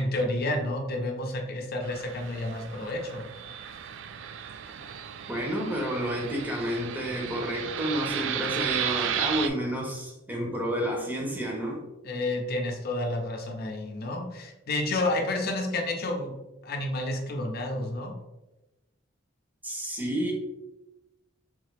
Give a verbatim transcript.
En teoría, ¿no? Debemos sac- estarle sacando ya más provecho. Bueno, pero lo éticamente correcto no siempre se ha llevado a cabo y menos en pro de la ciencia, ¿no? Eh, tienes toda la razón ahí, ¿no? De hecho, hay personas que han hecho animales clonados, ¿no? Sí,